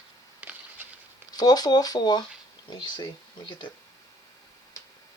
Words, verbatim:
four four four. Let me see. Let me get that.